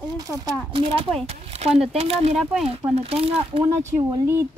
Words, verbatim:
Ese es papá. Mira pues, cuando tenga, mira pues, cuando tenga una chibolita